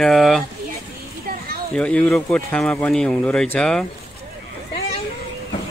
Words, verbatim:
यो युरोपको ठाउँमा पनि हुँदो रहेछ।